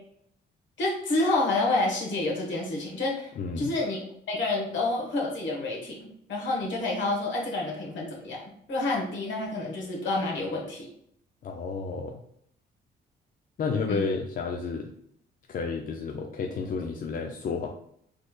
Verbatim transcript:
就之后好像未来世界有这件事情，就就嗯是你每个人都会有自己的 rating，然后你就可以看到说，哎，这个人的评分怎么样？如果他很低，那他可能就是不知道哪里有问题。哦，那你会不嗯。会想要就是可以就是我可以听出你是不是在说谎？